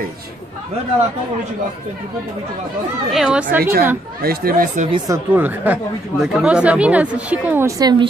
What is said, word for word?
Văd la Popoviciu, pentru Popoviciu la E, o să aici, vină. Aici trebuie să vii să tulc. O să vină și cum o să vii